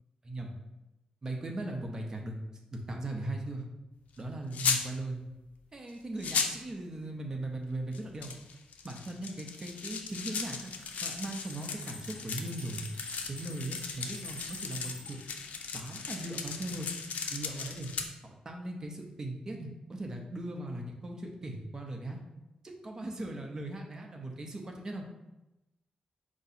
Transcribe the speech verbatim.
Anh nhầm. Mày quên mất là một bài nhạc được được tạo ra bởi hai chưa? Đó là Qua Lôi. Ê, thế người nhạc sĩ mày mày mày mày mày, mày biết được điều. Bản thân nhá, cái cái cái chính cái nhạc nó lại mang trong nó cái cảm xúc của riêng rồi. Cái lời ấy, mày biết không? Nó chỉ là một sự bám tài liệu vào thôi rồi. Dựa vào đấy để họ tăng lên cái sự tình tiết, có thể là đưa vào là những câu chuyện kể qua lời hát. Chứ có bao giờ là lời hát này hát là một cái sự quan trọng nhất không?